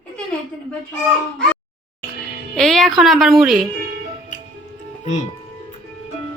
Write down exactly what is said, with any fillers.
এই এখন আবার মুড়ি হুম